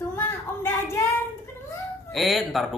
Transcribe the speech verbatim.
Tuh mah Om udah ajarin tuh kan lama. Eh ntar dulu.